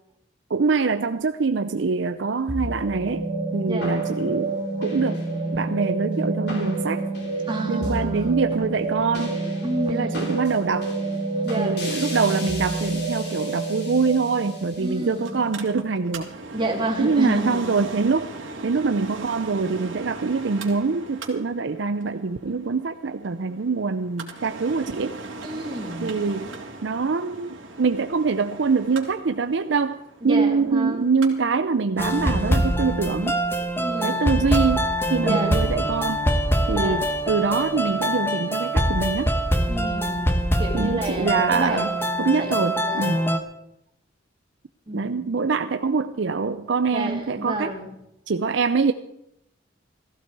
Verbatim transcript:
Cũng may là trong trước khi mà chị có hai bạn này ấy, thì yeah. là chị cũng được bạn bè giới thiệu cho nhiều sách à. liên quan đến việc nuôi dạy con. Thế là chị cũng bắt đầu đọc. Yeah. Lúc đầu là mình đọc theo kiểu đọc vui vui thôi, bởi vì mình chưa có con, chưa thực hành được. Dạ vâng. Nhưng mà xong rồi đến lúc đến lúc mà mình có con rồi thì mình sẽ gặp những cái tình huống thực sự nó xảy ra như vậy, thì những cái cuốn sách lại trở thành cái nguồn tra cứu của chị ấy. Thì nó mình sẽ không thể dập khuôn được như sách người ta viết đâu, nhưng yeah. uh. nhưng cái mà mình bám vào đó là cái tư tưởng, cái tư duy khi mình yeah. nuôi dạy con, thì từ đó thì mình sẽ điều chỉnh theo cái cách của mình á. Kiểu như là chị là thống nhất rồi. Ừ. Đấy, mỗi bạn sẽ có một kiểu, con em yeah. sẽ có yeah. cách, chỉ có em mới